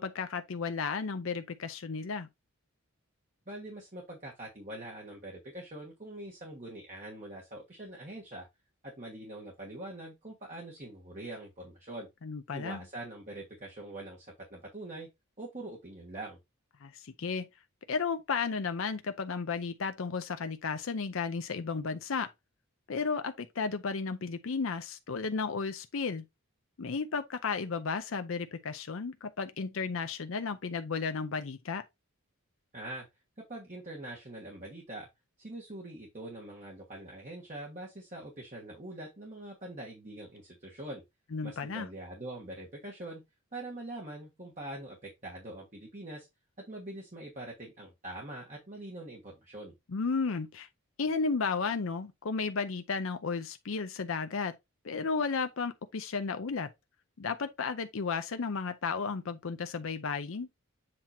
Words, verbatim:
mapagkakatiwalaan ang berbikasyon nila? Bali mas mapagkakatiwalaan ang berbikasyon kung may sanggunian mula sa opisyal na ahensya at malinaw na paliwanag kung paano sinuri ang impormasyon. Ganun pala. Iwasan ang beripikasyong walang sapat na patunay o puro opinyon lang. Ah, sige. Pero paano naman kapag ang balita tungkol sa kalikasan ay galing sa ibang bansa? Pero apektado pa rin ang Pilipinas tulad ng oil spill. May pagkakaiba ba sa verifikasyon kapag international ang pinagbola ng balita? Ah, kapag international ang balita, sinusuri ito ng mga lokal na ahensya base sa opisyal na ulat ng mga pandaigdigang institusyon. Ganun Mas pala. detalyado ang verifikasyon para malaman kung paano apektado ang Pilipinas at mabilis maiparating ang tama at malinaw na impormasyon. Hmm. Ihalimbawa, no, kung may balita ng oil spill sa dagat, pero wala pang opisyal na ulat, dapat pa agad iwasan ng mga tao ang pagpunta sa baybayin?